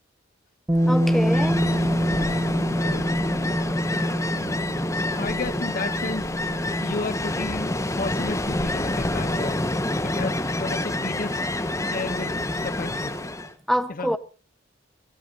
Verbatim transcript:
Okay. So I guess in that sense, you are putting positive solution in my mind because you are the sweetest there with the country. Of If I'm course.